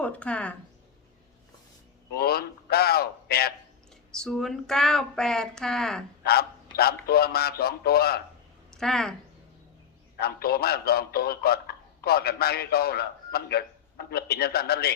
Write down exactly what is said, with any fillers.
โทษค่ะศูนย์เก้าแปดศูนย์เก้าแปดค่ะครับสามตัวมาสองตัวค่ะสามตัวมาสองตัวกอดกอดกันมากที่เขาแล้วมันเกิดมันเกิดเป็นสั้นนั่นเลข